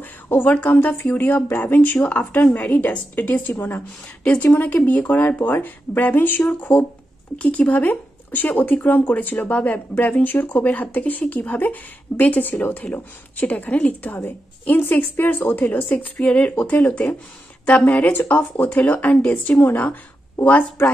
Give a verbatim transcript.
Overcome the Fury of ব্রাভেনশিও after Mary Desdemona. ডেসডিমোনাকে বিয়ে করার পর ব্রাভেনশিওর ক্ষোভ কি কিভাবে সে অতিক্রম করেছিল বা ব্রাভেনশিওর ক্ষোভের হাত থেকে সে কিভাবে বেঁচেছিল ওথেলো, সেটা এখানে লিখতে হবে। In Shakespeare's Othello, শেক্সপিয়ারের ওথেলোতে the marriage of Othello and Desdemona was